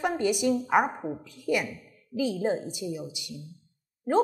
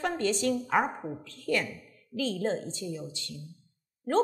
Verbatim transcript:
分别心而普遍利乐一切有情。如